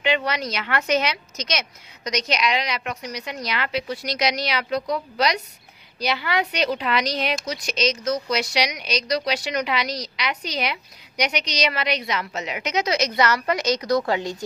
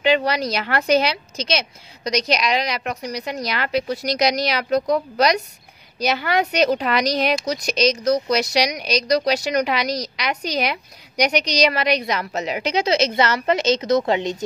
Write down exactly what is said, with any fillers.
Chapter one यहाँ से है, ठीक है। तो देखिए एरर अप्रॉक्सीमेशन यहाँ पे कुछ नहीं करनी है आप लोग को, बस यहाँ से उठानी है कुछ एक दो क्वेश्चन एक दो क्वेश्चन उठानी ऐसी है जैसे कि ये हमारा एग्जाम्पल है, ठीक है। तो एग्जाम्पल एक दो कर लीजिए।